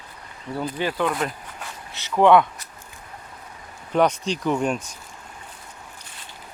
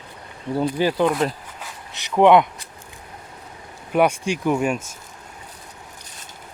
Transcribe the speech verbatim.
Będą dwie torby szkła, plastiku, więc